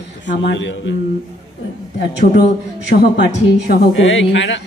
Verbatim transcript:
আমার ছোট সহপাঠী সহকর্মী